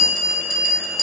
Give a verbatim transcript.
(no speech)